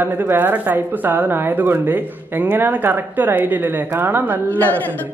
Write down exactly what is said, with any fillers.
കാരണം ഇത് വേറെ ടൈപ്പ് സാധനം ആയതുകൊണ്ട് എങ്ങനെയാന്ന് കറക്റ്റ് ഒരു ഐഡിയ ഇല്ലല്ലേ, കാണാൻ നല്ല രസമുണ്ട്.